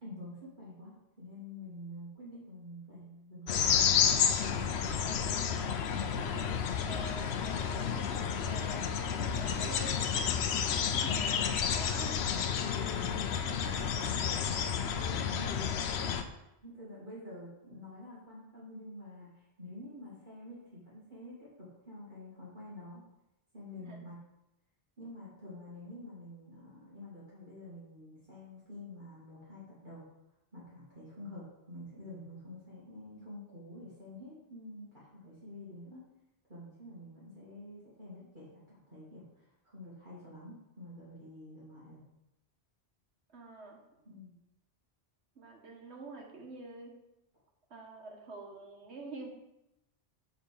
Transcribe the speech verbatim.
ảnh hưởng sức khỏe quá, cho nên mình quyết định là mình phải dừng. Thực ra bây giờ nói là quan tâm, nhưng mà nếu như mà xem ý, thì vẫn sẽ tiếp tục theo cái thói quen đó, xem liền một mạch. Nhưng mà thường là nếu như mà mình ờ, nhưng mà được cái bây giờ mình xem phim mà một hai tập đầu mà cảm thấy không hợp, mình sẽ dừng, mình không sẽ không cố để xem hết cả một cái series đấy nữa. Thường chắc là mình vẫn sẽ sẽ xem, bất kể là cảm thấy kiểu không được hay cho lắm, nhưng mà rồi thì dừng lại được. Ờ, Ừ. mà đúng là kiểu như ờ, thường nếu như